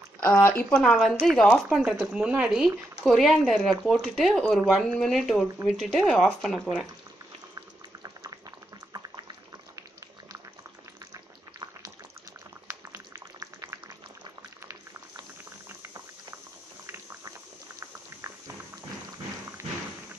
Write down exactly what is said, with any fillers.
இப்போ நான் வந்து இதை ஆஃப் பண்ணுறதுக்கு முன்னாடி கொரியாண்டரை போட்டுட்டு ஒரு ஒன் மினிட் விட்டுட்டு ஆஃப் பண்ண போகிறேன்.